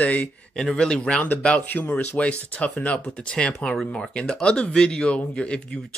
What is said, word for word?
say in a really roundabout, humorous ways to toughen up with the tampon remark. In the other video, you're, if you